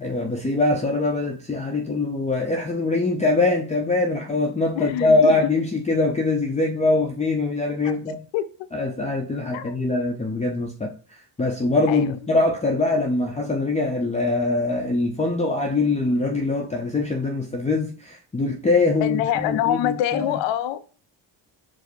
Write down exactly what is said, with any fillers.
ايوه بس ايه بقى، ساره بقى بدات تسيء عليه تقول له الحق يا ابراهيم تعبان تعبان، راح هو اتنطط بقى وقعد يمشي كده وكده زجزاج بقى وفين ومش عارف ايه وبتاع. بس قعدت تضحك عليه، لا لا كان بجد مسخره. بس وبرضه ايوه. المسخره اكتر بقى لما حسن رجع ال- آه، الفندق وقعد يقول للراجل اللي هو بتاع الريسبشن ده المستفز، دول تاهوا ان ومش ه- ان عارف ايه هم تاهوا، وبتاع. اه.